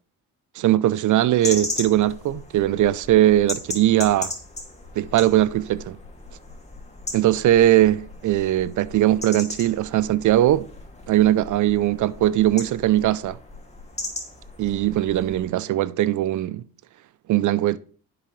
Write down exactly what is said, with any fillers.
Soy más profesional, es tiro con arco, que vendría a ser arquería, disparo con arco y flecha. Entonces, eh, practicamos por acá en Chile, o sea, en Santiago, hay, una, ca- hay un campo de tiro muy cerca de mi casa. Y bueno, yo también en mi casa igual tengo un, un blanco de